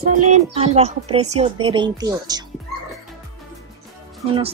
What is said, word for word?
salen al bajo precio de veintiocho. Unos